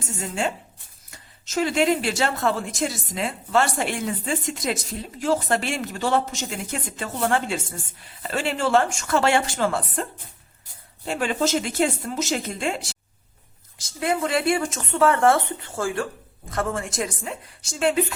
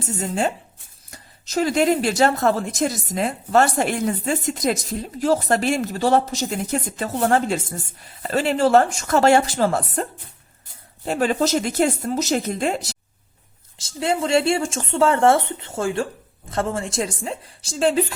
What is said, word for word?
sizinle. Şöyle derin bir cam kabın içerisine varsa elinizde streç film, yoksa benim gibi dolap poşetini kesip de kullanabilirsiniz. Önemli olan şu kaba yapışmaması. Ben böyle poşeti kestim bu şekilde. Şimdi ben buraya bir buçuk su bardağı süt koydum kabımın içerisine. Şimdi ben bisküvi